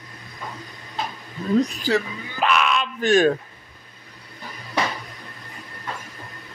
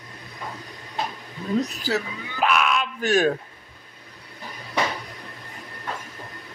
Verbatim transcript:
vinte e nove